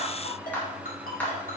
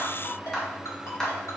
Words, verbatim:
(no speech)